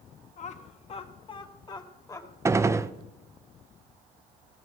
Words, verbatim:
(no speech)